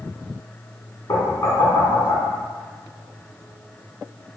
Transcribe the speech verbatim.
(no speech)